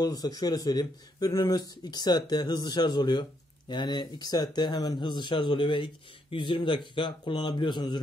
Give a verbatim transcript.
olursak şöyle söyleyeyim. Ürünümüz iki saatte hızlı şarj oluyor. Yani iki saatte hemen hızlı şarj oluyor ve yüz yirmi dakika kullanabiliyorsunuz ürünü.